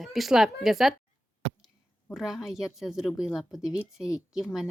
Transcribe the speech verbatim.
Пішла в'язати. Ура, я це зробила. Подивіться, які в мене